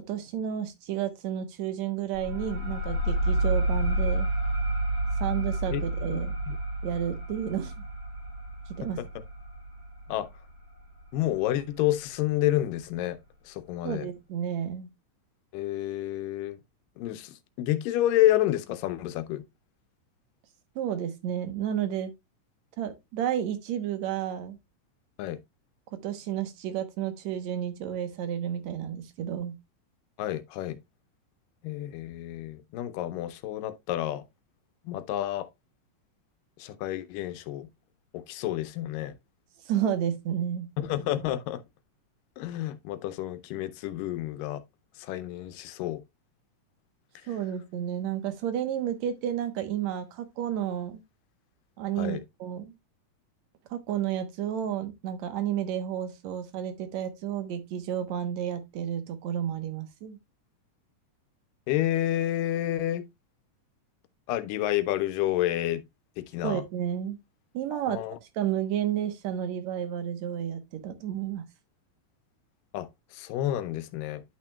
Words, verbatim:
今年のしちがつの中旬ぐらいになんか劇場版でさんぶさくでえ、やるっていうのを聞いてます。あ、もう割と進んでるんですね、そこまで。そうですね。えー、です劇場でやるんですか、さんぶさく。そうですね。なので、た、だいいち部がはい、今年のしちがつの中旬に上映されるみたいなんですけど、はい、はい。えー、なんかもうそうなったら、また社会現象起きそうですよね。そうですね。またその鬼滅ブームが再燃しそそうですね。なんかそれに向けてなんか今過去のアう。ニメはい。を過去のやつをなんかアニメで放送されてたやつを劇場版でやってるところもあります。えー、あ、リバイバル上映的そうでな。すね。今はあ確か無限列車のリバイバル上映やってたと思います。あ、そうなんですね。